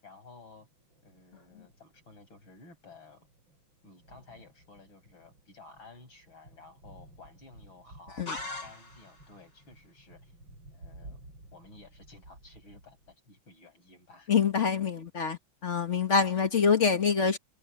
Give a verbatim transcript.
然后，嗯，怎么说呢？就是日本，你刚才也说了，就是比较安全，然后环境又好，干净。对，确实是，嗯，我们也是经常去日本的一个原因吧。明白明白，嗯，明白明白，就有点那个